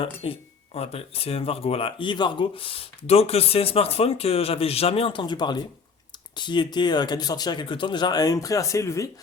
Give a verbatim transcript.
C'est un Vargo, voilà. iVargo. Donc c'est un smartphone que j'avais jamais entendu parler, qui était, euh, qui a dû sortir il y a quelques temps déjà, à un prix assez élevé.